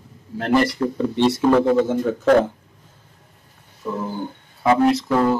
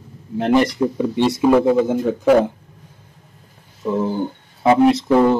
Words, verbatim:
मैंने इसके ऊपर बीस किलो का वज़न रखा, तो हम इसको